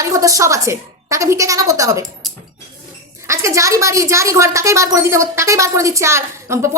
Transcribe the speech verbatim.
ঘর সব আছে, তাকে ভিক্ষে কেন করতে হবে? আজকে যারই বাড়ি যারই ঘর তাকেই বার করে দিতে তাকেই বার করে দিচ্ছে। আর